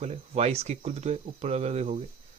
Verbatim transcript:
बोले वाई इसके इक्वल भी तो है ऊपर अगर देखोगे,